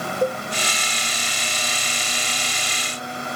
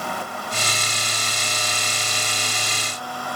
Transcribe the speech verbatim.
(no speech)